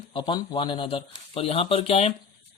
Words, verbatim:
Upon one another. पर यहाँ पर क्या है,